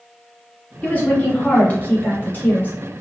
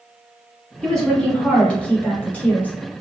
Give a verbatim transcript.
He was working hard to keep back the tears.